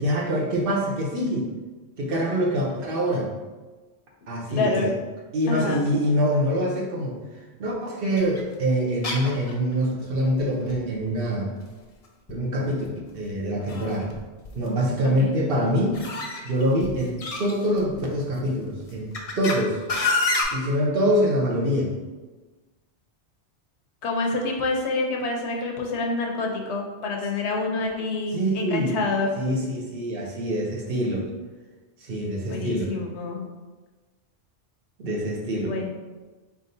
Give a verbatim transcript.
deja que ver qué pasa, qué sigue, qué carajo es lo que va a pasar ahora. Así, claro. Y, no, y, y no, no lo hacen como, no, es que eh, en, en, no solamente lo ponen en, una, en un capítulo de, de la temporada. No, básicamente para mí, yo lo vi en todos los, los capítulos, en todos, hicieron todos en la mayoría. Como ese tipo de series que pareciera que le pusieran narcótico para tener a uno aquí sí, enganchado. Sí, sí, sí, así, de ese estilo. Sí, de ese Buenísimo. estilo. De ese estilo. Bueno,